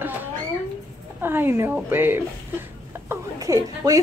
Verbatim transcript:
I know, babe. Okay. Well, you